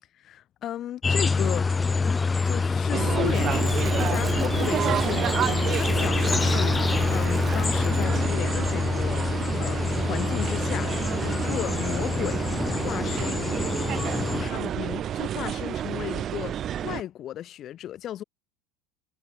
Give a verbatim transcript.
嗯，这个就是四年前吧，对，是的，就是想的是，嗯，当时在苏联的这个呃环境之下，一个魔鬼化身，呃，就化身成为一个外国的学者，叫做